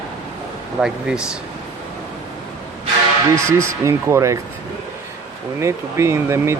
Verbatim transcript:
like this. This is incorrect. We need to be in the middle.